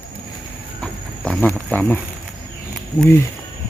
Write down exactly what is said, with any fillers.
ตามมาครับตามมาอุ้ย